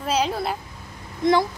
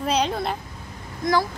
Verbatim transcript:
velho, né? Não